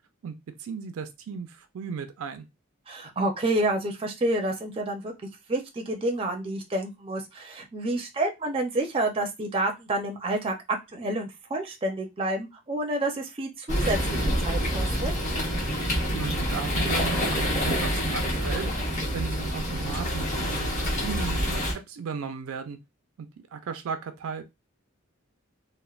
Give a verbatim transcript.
Und beziehen Sie das Team früh mit ein. Okay, also ich verstehe, das sind ja dann wirklich wichtige Dinge, an die ich denken muss. Wie stellt man denn sicher, dass die Daten dann im Alltag aktuell und vollständig bleiben, ohne dass es viel zusätzliche Zeit kostet? Hm, Da hilft es, dass zum Beispiel ständig automatisch Routinen oder Apps übernommen werden und die Ackerschlagkartei